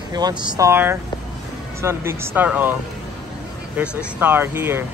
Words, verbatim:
He wants a star. It's not a big star. Oh, there's a star here.